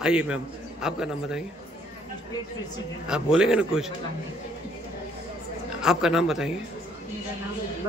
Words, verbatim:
आइए मैम, आपका नाम बताएंगे? आप बोलेंगे ना कुछ? आपका नाम बताएंगे?